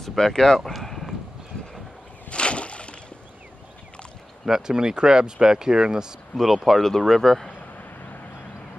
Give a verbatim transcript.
So back out. Not too many crabs back here in this little part of the river.